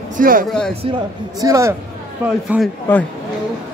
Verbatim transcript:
See you later. See you later. See you later. Bye, bye, bye.